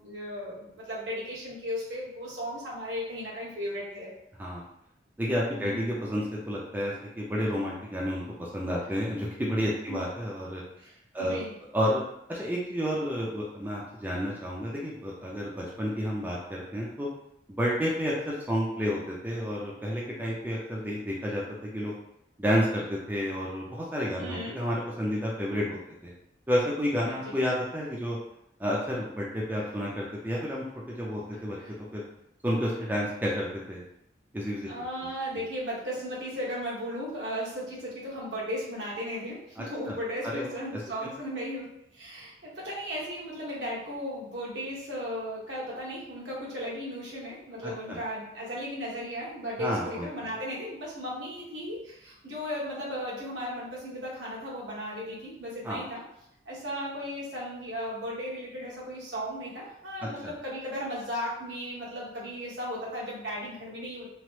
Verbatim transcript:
अ, मतलब डेडिकेशन की उस पे, वो सॉन्ग्स हमारे कहीं न कहीं फ़ेवरेट थे। हाँ। देखिए, आपके डैडी के पसंद से तो लगता है ऐसा कि बड़े रोमांटिक गाने उनको पसंद आते हैं, जो कि बड़ी अच्छी बात है और अ, जी। और अच्छा एक चीज़ और ब मैं आपसे जानना चाहूँगा देखिए ब अगर बचपन की हम बात करते हैं तो बर्थडे पे अक्सर सॉन्ग प्ले होते थे और पहले के टाइम पे अक्सर दे देखा जाता था कि लोग डांस करते थे और बहुत सारे गाने होते थे, हुँ। हमारे पसंदीदा फ़ेवरेट होते थे। तो ऐसा कोई गाना आपको जी। याद आता है कि जो अ, अक्सर बर्थडे पे आप सुना करते थे या फिर हम छोटे जब होते थे बच्चे तो फिर सुन के उस पे डांस किया करते थे, किसी भी सिचुएशन में? अ, जी। देखिए बदकिस्मती से अगर मैं बोलूँ अ, सच्ची-सच्ची तो हम बर्थडेज़ मनाते नहीं थे। तो अच्छा, बर्थडेज़ अरे पे वाह! सन ऐसा क्यों? सॉन्ग्स नहीं हो पता नहीं ऐसे ही मतलब मेरे डैड को बर्थडेज़ का पता नहीं, उनका कुछ अलग ही नोशन है। मतलब अच्छा। उनका अज़ली नज़रिया है हाँ, बर्थडेज़ को हाँ, समझ लेकर, गया। मनाते नहीं थे। बस मम्मी थी जो अ, मतलब अ, जो हमारा मनपसंदीदा खाना था वो बना देती थी, बस इतना ही हाँ, था। ऐसा कोई संग अ, बर्थडे रिलेटेड ऐसा कोई सॉन्ग नहीं था। हाँ, अच्छा। मतलब कभी-कभार मज़ाक में मतलब कभी ऐसा होता था जब डैडी घर में नहीं होते